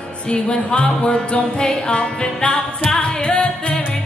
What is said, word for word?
See, when hard work don't pay off and I'm tired, there ain't